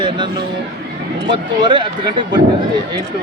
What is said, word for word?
ನಾನು ಒಂಬತ್ತುವರೆ ಹತ್ತು ಗಂಟೆಗೆ ಬರ್ತೀನಿ ಎಂಟು